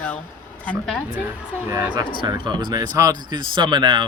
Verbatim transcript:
ten thirty? Yeah, yeah, it's after ten o'clock, wasn't it? It's hard because it's summer now.